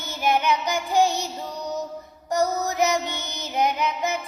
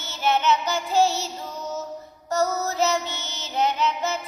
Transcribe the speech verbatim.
ವೀರರ ಕಥೆ ಇದು, ಪೌರವೀರರ ಕಥೆ.